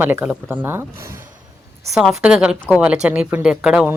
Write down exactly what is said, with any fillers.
మళ్ళీ కలుపుతున్నా. సాఫ్ట్గా కలుపుకోవాలి, శనగపిండి ఎక్కడ